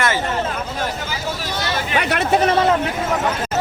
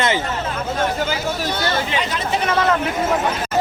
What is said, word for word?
ভাই গাড়ি থেকে নামালাম বিক্রি করব।